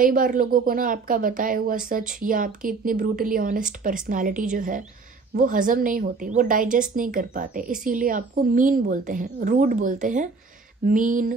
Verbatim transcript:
कई बार लोगों को ना आपका बताया हुआ सच या आपकी इतनी ब्रूटली ऑनेस्ट पर्सनालिटी जो है वो हजम नहीं होती, वो डाइजेस्ट नहीं कर पाते, इसीलिए आपको मीन बोलते हैं, रूड बोलते हैं, मीन,